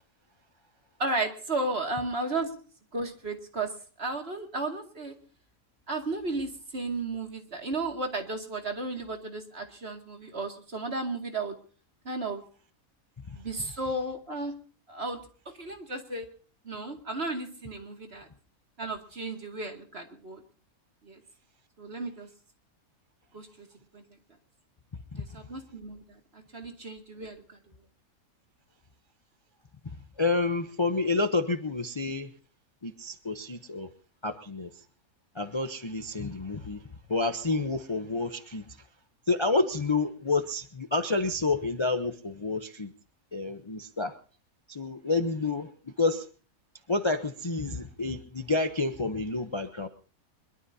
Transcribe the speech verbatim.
All right, so um, I'll just go straight because I don't, I don't say I've not really seen movies that you know what I just watched. I don't really watch all those actions movie or so- some other movie that would kind of be so. Uh, out. Okay, let me just say no. I've not really seen a movie that kind of changed the way I look at the world. Yes, so let me just go straight to the point like that. Yes, so I've not seen a movie that actually changed the way I look at the world. Um, for me, a lot of people will say it's Pursuit of Happiness. I've not really seen the movie, but I've seen Wolf of Wall Street. So I want to know what you actually saw in that Wolf of Wall Street, um, Mister. So let me know because what I could see is a the guy came from a low background.